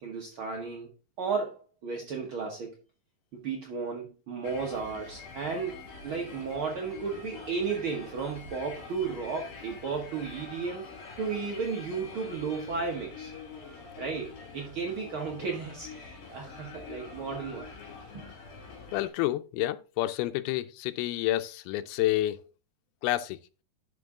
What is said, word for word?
Hindustani, or Western classic, Beethoven, Mozart's, and like modern could be anything from pop to rock, hip hop to E D M to even YouTube lo-fi mix, right? It can be counted as like modern one. Well, true. Yeah. For simplicity, yes, let's say classic.